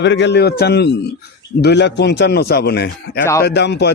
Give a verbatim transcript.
এবার গেলে হচ্ছেন দুই লাখ পঞ্চান্ন চাবনে, একটার দাম